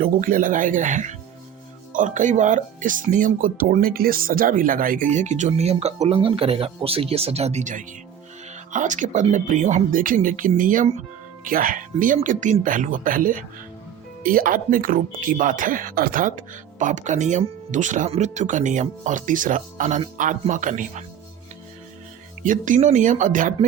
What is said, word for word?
लोगों के लिए लगाए गए हैं और कई बार इस नियम को तोड़ने के लिए सज़ा भी लगाई गई है कि जो नियम का उल्लंघन करेगा उसे ये सज़ा दी जाएगी। आज के पद में प्रियो हम देखेंगे कि नियम क्या है। नियम के तीन पहलू हैं। पहले ये आत्मिक रूप की बात है, अर्थात पाप का नियम, दूसरा मृत्यु का नियम और तीसरा अनंत आत्मा का नियम। ये तीनों नियम आध्यात्मिक